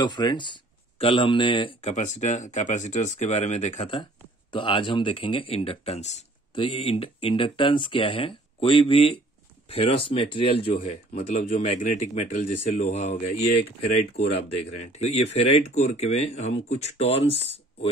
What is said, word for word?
तो फ्रेंड्स, कल हमने कैपेसिटर कैपेसिटर्स के बारे में देखा था, तो आज हम देखेंगे इंडक्टेंस। तो ये इंडक्टेंस क्या है? कोई भी फेरस मटेरियल जो है, मतलब जो मैग्नेटिक मटेरियल जैसे लोहा हो गया, ये एक फेराइट कोर आप देख रहे हैं। तो ये फेराइट कोर के में हम कुछ टर्न्स